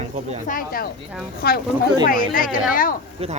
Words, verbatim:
ครบยังใช่เจ้าค่อยคนคือไปได้กันแล้วคือ